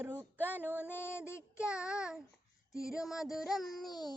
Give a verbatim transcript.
റുക്കനു നേദിക്കാൻ തിരുമധുരം നീ